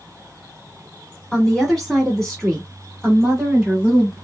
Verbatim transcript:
On the other side of the street, a mother and her little